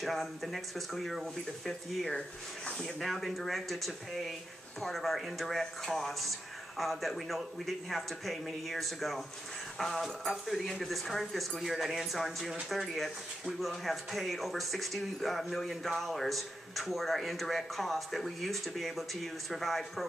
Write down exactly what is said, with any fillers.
Um, the next fiscal year will be the fifth year. We have now been directed to pay part of our indirect costs uh, that we know we didn't have to pay many years ago. Uh, up through the end of this current fiscal year that ends on June thirtieth, we will have paid over sixty million dollars toward our indirect costs that we used to be able to use to provide programs